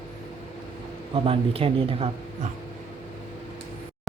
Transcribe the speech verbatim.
ประมาณมีแค่นี้นะครับ